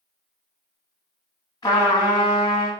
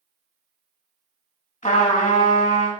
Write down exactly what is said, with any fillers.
(no speech)